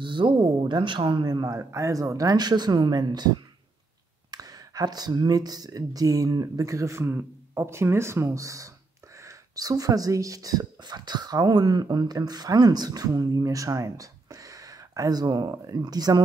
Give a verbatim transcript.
So, dann schauen wir mal. Also, dein Schlüsselmoment hat mit den Begriffen Optimismus, Zuversicht, Vertrauen und Empfangen zu tun, wie mir scheint. Also, dieser Moment